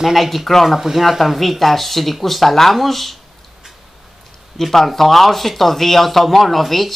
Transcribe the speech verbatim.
με ένα κυκρόνα που γινόταν β' στους ειδικούς θαλάμους. Λοιπόν, το Auschwitz το δύο, το Μόνοβιτς,